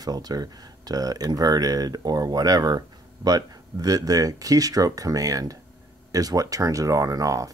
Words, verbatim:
filter to inverted or whatever, but the, the keystroke command is what turns it on and off.